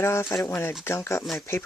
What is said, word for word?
off. I don't want to gunk up my paper